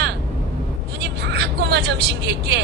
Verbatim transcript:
눈이 막 꼬마 점심 객게